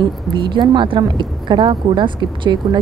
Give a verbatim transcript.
వీడియోని మాత్రం ఎక్కడా కూడా స్కిప్ చేయకుండా